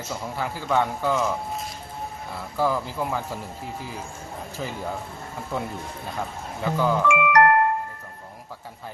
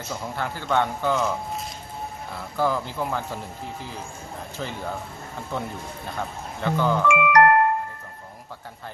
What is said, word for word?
ส่วนของทางเทศบาลก็ก็มีประมาณส่วนหนึ่งที่ที่ช่วยเหลือขั้นต้นอยู่นะครับแล้วก็ในส่วนของประกันภัย